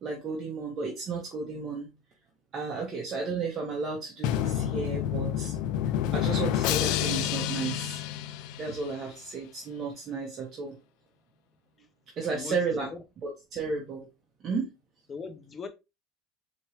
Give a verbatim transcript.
like Golden Moon, but it's not Golden Moon. Uh, okay, so I don't know if I'm allowed to do this here, but I just want to say that thing is not nice. That's all I have to say. It's not nice at all. It's like So what's the Cerelac, what? but terrible. Hmm? So what? What?